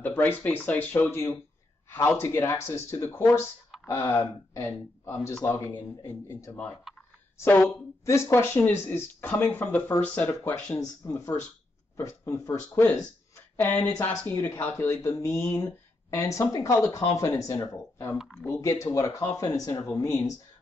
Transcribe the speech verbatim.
The Brightspace site showed you how to get access to the course, um, and I'm just logging in, in into mine. So this question is, is coming from the first set of questions from the first, from the first quiz, and it's asking you to calculate the mean and something called a confidence interval. Um, we'll get to what a confidence interval means,